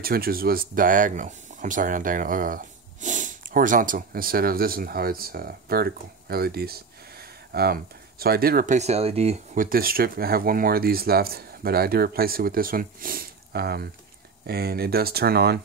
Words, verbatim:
two inches was diagonal. I'm sorry, not diagonal, uh, horizontal instead of this one, how it's uh, vertical L E Ds. Um, so I did replace the L E D with this strip. I have one more of these left, but I did replace it with this one. Um, and it does turn on